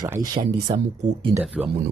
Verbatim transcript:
aishandisa mukuinterviewa munhu